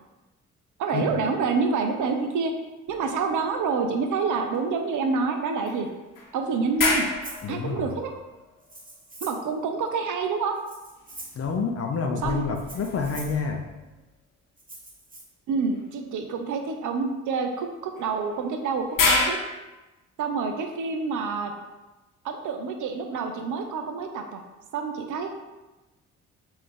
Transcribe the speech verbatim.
Có thể lúc này ông đền như vậy, có thể như kia, nhưng mà sau đó rồi chị mới thấy là đúng giống như em nói, đó là gì? Ông vì nhân dân, ai cũng được hết á. Mà cũng, cũng có cái hay đúng không? Đúng, ổng là một nhân vật rất là hay nha. Ừ, chị, chị cũng thấy thích ông chơi khúc, khúc đầu không thích đâu, khúc sau thích. Xong rồi cái phim mà ấn tượng với chị lúc đầu chị mới coi có mấy tập à, xong chị thấy